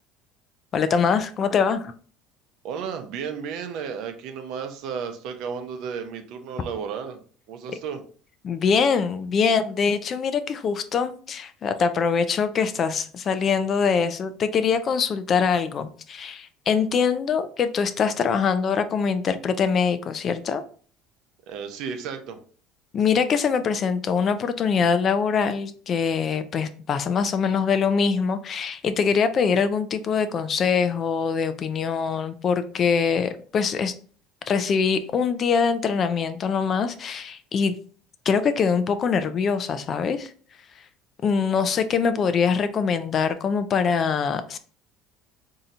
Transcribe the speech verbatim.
Hola Tomás, ¿cómo te va? Hola, bien, bien. eh, Aquí nomás ah, estoy acabando de mi turno laboral. ¿Cómo estás tú? Bien, bien. De hecho, mira que justo eh, te aprovecho que estás saliendo de eso. Te quería consultar algo. Entiendo que tú estás trabajando ahora como intérprete médico, ¿cierto? Eh, sí, exacto. Mira que se me presentó una oportunidad laboral que pues pasa más o menos de lo mismo y te quería pedir algún tipo de consejo, de opinión, porque pues es- recibí un día de entrenamiento nomás y creo que quedé un poco nerviosa, ¿sabes? No sé qué me podrías recomendar como para